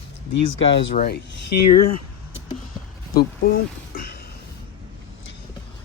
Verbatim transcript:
These guys right here. Boop, boop.